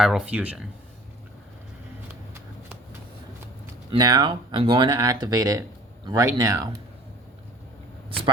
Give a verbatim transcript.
Chiral fusion. Now, I'm going to activate it right now.